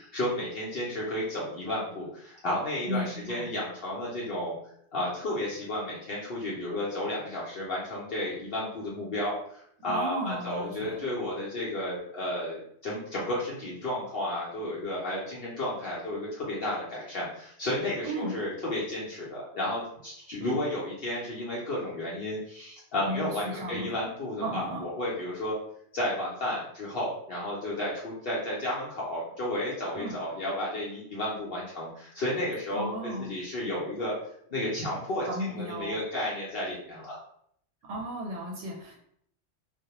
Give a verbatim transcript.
说每天坚持可以走一万步，然后那一段时间明白。养成了这种啊、特别习惯，每天出去，比如说走两个小时，完成这一万步的目标。啊、慢哦，走，我觉得了解。对我的这个呃整整个身体状况啊，都有一个，还有精神状态啊，都有一个特别大的改善。所以那个时候嗯，是特别坚持的。然后如果有一天是因为各种原因，呃，没没有完有去成这一万步的话，嗯嗯嗯。我会比如说在晚饭之后，然后就在出在在家门口周围走一嗯，走，也要把这一一万步完成。所以那个时候对自哦，己是有一个那个强迫小目性的那么一个标。概念在里面了。哦，了解。